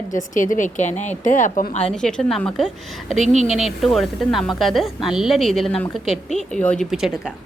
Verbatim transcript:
Adjust ചെയ്ത് വെക്കാനായിട്ട്. അപ്പം അതിനുശേഷം നമുക്ക് റിങ് ഇങ്ങനെ ഇട്ട് കൊടുത്തിട്ട് നമുക്കത് നല്ല രീതിയിൽ നമുക്ക് കെട്ടി യോജിപ്പിച്ചെടുക്കാം.